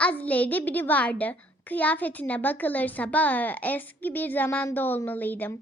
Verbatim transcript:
Aziler'de biri vardı. Kıyafetine bakılırsa bayağı eski bir zamanda olmalıydım.